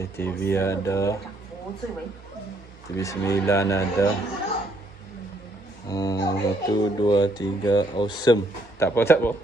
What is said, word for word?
T V ada, T V sembilan ada. Hmm, satu, dua, tiga, awesome. Tak apa, tak apa.